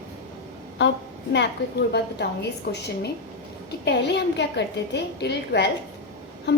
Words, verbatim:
अब मैं आपको एक और बात बताऊंगी इस क्वेश्चन में कि पहले हम क्या करते थे, टिल ट्वेल्थ हम